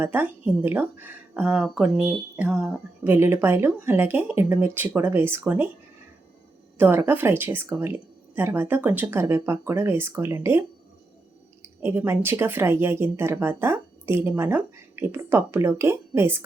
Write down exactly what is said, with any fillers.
తర్వాత ఇందులో కొన్ని వెల్లుల్లిపాయలు అలాగే ఎండుమిర్చి కూడా వేసుకొని దోరగా ఫ్రై చేసుకోవాలి. తర్వాత కొంచెం కరివేపాకు కూడా వేసుకోవాలండి. ఇవి మంచిగా ఫ్రై అయిన తర్వాత దీన్ని మనం ఇప్పుడు పప్పులోకి వేసుకోవాలి.